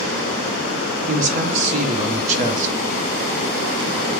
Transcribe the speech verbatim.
He was half seated on the chest.